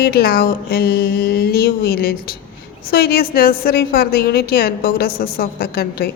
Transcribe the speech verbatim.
live village. So it is necessary for the unity and progresses of the country.